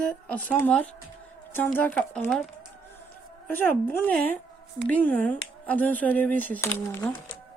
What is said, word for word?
Aslan var. Bir tane daha kaplan var. Mesela bu ne? Bilmiyorum. Adını söyleyebilirsiniz yanlarda.